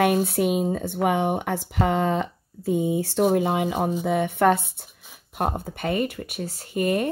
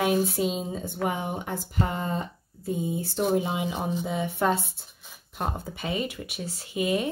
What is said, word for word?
main scene as well as per the storyline on the first part of the page, which is here.